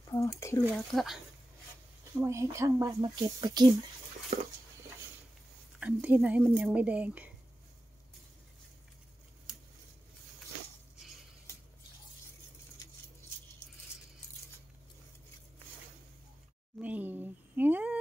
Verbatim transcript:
พอที่เหลือก็เอาไว้ให้ข้างบ้านมาเก็บไปกินอันที่ไหนมันยังไม่แดงนี่